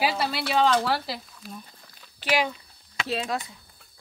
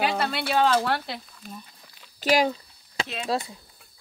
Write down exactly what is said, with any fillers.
Que él también llevaba guantes. ¿Quién? ¿Quién? doce.